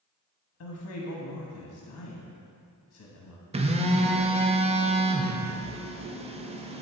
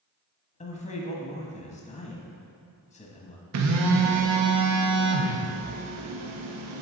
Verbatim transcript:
I'm afraid old Martha is dying, said Emma.